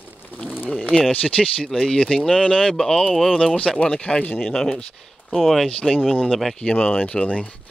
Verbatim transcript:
you know, statistically you think, no, no, but oh, well, there was that one occasion, you know, it's always lingering in the back of your mind sort of thing.